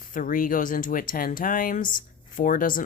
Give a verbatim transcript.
three goes into it ten times, four doesn't